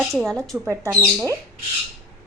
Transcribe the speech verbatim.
చేయాలో చూపెడతానండి.